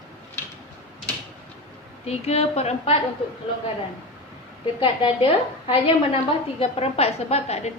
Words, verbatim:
tiga per empat untuk kelonggaran. Dekat dada hanya menambah tiga per empat sebab tak ada